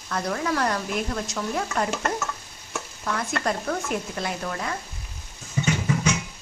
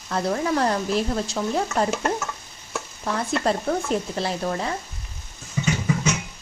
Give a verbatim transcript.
அதோடு நம்ம வேக வச்சோம் இல்லையா பருப்பு, பாசி பருப்பு சேர்த்துக்கலாம் இதோட.